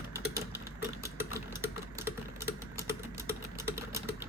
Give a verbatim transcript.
(no speech)